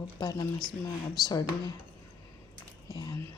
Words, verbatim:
para mas ma-absorb niya. Ayan.